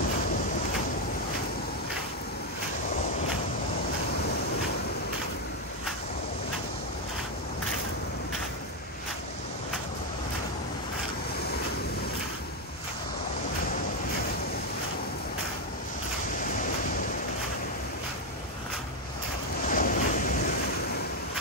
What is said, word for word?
(no speech)